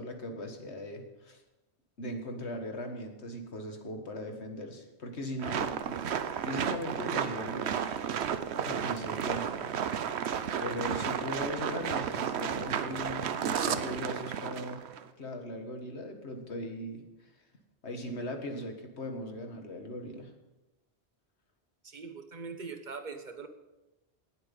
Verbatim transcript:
la capacidad de, de encontrar herramientas y cosas como para defenderse. Porque si no, físicamente no clavarle al gorila, de pronto ahí, ahí sí me la pienso de que podemos ganarle al gorila. Sí, justamente yo estaba pensando